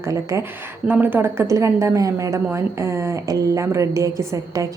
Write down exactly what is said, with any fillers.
ൊക്കെ നമ്മൾ തുടക്കത്തിൽ കണ്ട മേമയുടെ മോൻ എല്ലാം റെഡിയാക്കി സെറ്റാക്കി